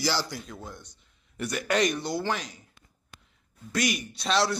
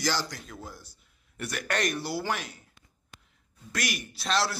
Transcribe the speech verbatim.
y'all think it was? Is it A, Lil Wayne? B, Childish